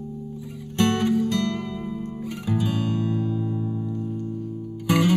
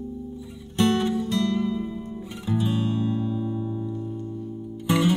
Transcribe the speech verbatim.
(no speech)